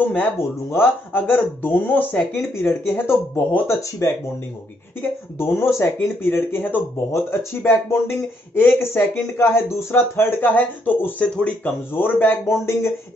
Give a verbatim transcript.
तो मैं बोलूंगा अगर दोनों सेकंड पीरियड के हैं तो बहुत अच्छी बैक बॉन्डिंग होगी। ठीक है, दोनों सेकंड पीरियड के हैं तो बहुत अच्छी बैक बॉन्डिंग, एक सेकंड का है दूसरा थर्ड का है तो उससे थोड़ी कमजोर बैक बॉन्डिंग,